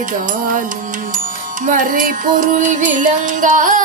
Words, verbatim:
மறை பொருள் விளங்கா